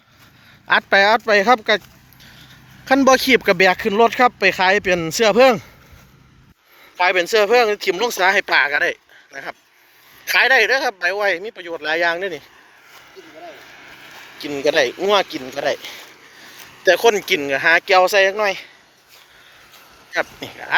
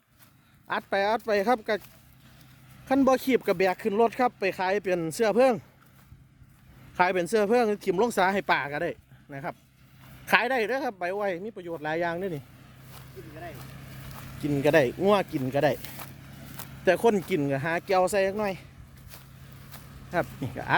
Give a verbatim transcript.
อัดไปอัดไปครับกับขั้นบ่ขีบกับแบกขึ้นรถครับไปขายเป็นเสื้อเพิ่งขายเป็นเสื้อเพิ่งถิ่มลงสาให้ป่าก็ได้นะครับขายได้ด้วยครับใบไว้มีประโยชน์หลายอย่างด้วยนี่กินก็ได้งัวกินก็ได้แต่คนกินก็หาแก้วใส่หน่อยครับนี่